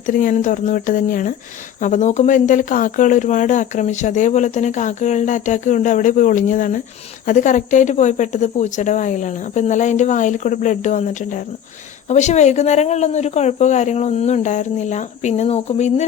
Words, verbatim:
രാത്രി ഞാൻ തുറന്നു വിട്ട് തന്നെയാണ്. അപ്പോൾ നോക്കുമ്പോൾ എന്തായാലും കാക്കകൾ ഒരുപാട് ആക്രമിച്ചു. അതേപോലെ തന്നെ കാക്കകളുടെ അറ്റാക്ക് കൊണ്ട് അവിടെ പോയി ഒളിഞ്ഞതാണ്. അത് കറക്റ്റായിട്ട് പോയി പെട്ടത് പൂച്ചയുടെ വായിലാണ്. അപ്പോൾ ഇന്നലെ അതിൻ്റെ വായിൽ കൂടെ ബ്ലഡ് വന്നിട്ടുണ്ടായിരുന്നു. പക്ഷെ വൈകുന്നേരങ്ങളിലൊന്നും ഒരു കുഴപ്പമോ കാര്യങ്ങളോ ഒന്നും ഉണ്ടായിരുന്നില്ല. പിന്നെ നോക്കുമ്പോൾ ഇന്ന്